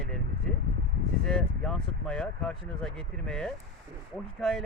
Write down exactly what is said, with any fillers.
size yansıtmaya, karşınıza getirmeye, o hikayeleri